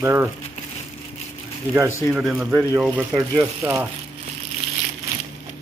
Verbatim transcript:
They're, you guys seen it in the video, but they're just uh,